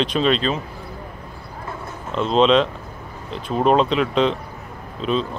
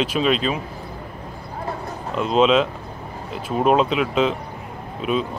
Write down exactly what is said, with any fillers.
വെച്ചും കഴിക്കും. അതുപോലെ ചൂടുവെള്ളത്തിലിട്ട് ഒരു